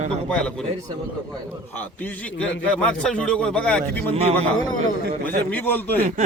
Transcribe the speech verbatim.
नको पाहायला कोणी हा ती जी मागचा व्हिडिओ बघा किती मंदी बघा म्हणजे मी बोलतोय